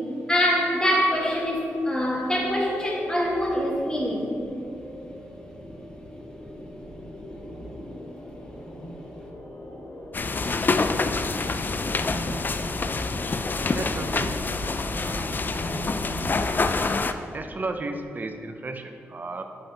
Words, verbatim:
And that question is uh, that question alone is healing. Astrology's place in friendship are